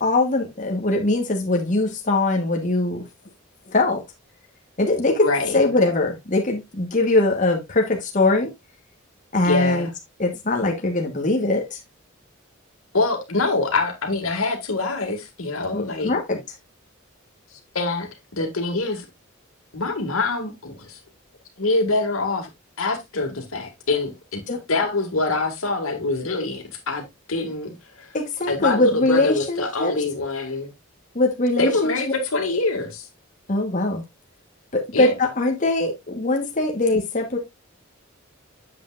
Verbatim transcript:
all the what it means is what you saw and what you felt. They, did- they could say Right. whatever. They could give you a, a perfect story, Yeah. and it's not like you're gonna believe it. Well, no, I I mean I had two eyes, you know, like Right. and the thing is, my mom was way better off after the fact. And it, Yep. that was what I saw, like resilience. I didn't like Exactly. my With little brother was the only relationships, one. with They were married for relationship. twenty years. Oh wow. But Yeah. but uh, aren't they once they they separate?